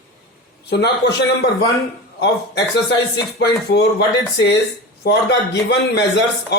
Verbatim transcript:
So now question number one of exercise six point four, what it says, for the given measures of